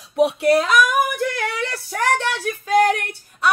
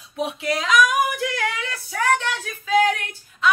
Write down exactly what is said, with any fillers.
Porque aonde ele chega é diferente.